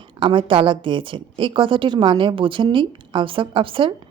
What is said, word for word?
আমায় তালাক দিয়েছেন। এই কথাটির মানে বোঝেননি আউসাফ আফসার?